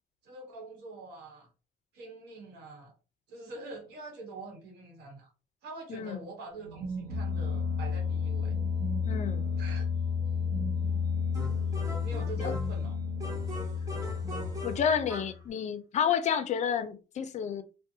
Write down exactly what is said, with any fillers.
就是工作啊，拼命啊，就是因为他觉得我很拼命三啊，他会觉得嗯我把这个东西看得摆在第一位。嗯，你有这种困扰吗？我觉得你你他会这样觉得，其实